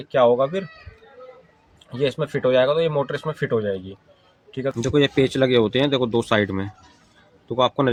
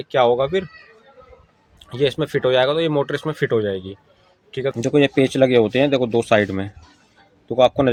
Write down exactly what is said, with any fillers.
क्या होगा फिर ये इसमें फिट हो जाएगा, तो ये मोटर इसमें फिट हो जाएगी। ठीक है, देखो ये पेच लगे होते हैं, देखो दो साइड में, तो आपको